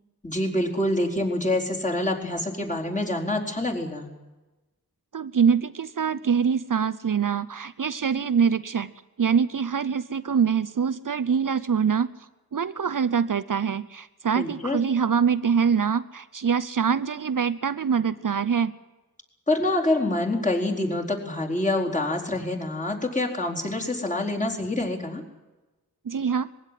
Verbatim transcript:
जी बिल्कुल, देखिए मुझे ऐसे सरल अभ्यासों के बारे में जानना अच्छा लगेगा। तो गिनती के साथ गहरी सांस लेना या शरीर निरीक्षण, यानी कि हर हिस्से को महसूस कर ढीला छोड़ना, मन को हल्का करता है। साथ ही खुली दिलचस्प। हवा में टहलना या शांत जगह बैठना भी मददगार है। पर ना अगर मन कई दिनों तक भारी या उदास रहे ना, तो क्या काउंसलर से सलाह लेना सही रहेगा? जी हाँ,